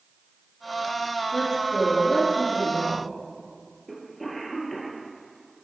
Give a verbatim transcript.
That's good. That's really well.